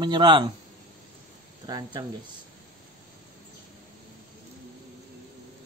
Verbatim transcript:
Menyerang. Terancam, guys.